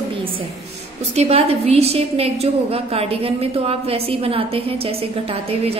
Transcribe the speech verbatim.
बीस है। उसके बाद वी शेप नेक जो होगा कार्डिगन में तो आप वैसे ही बनाते हैं जैसे घटाते हुए